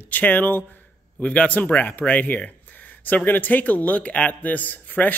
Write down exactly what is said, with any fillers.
channel. We've got some B R A P right here. So we're going to take a look at this fresh